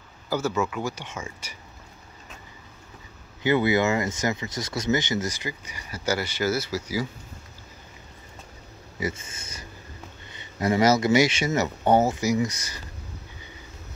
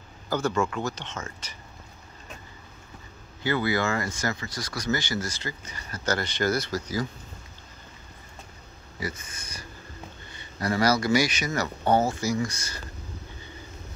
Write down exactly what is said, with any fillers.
of the broker with the heart. Here we are in San Francisco's Mission District. I thought I'd share this with you. It's an amalgamation of all things